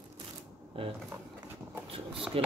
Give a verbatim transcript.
Nah, skill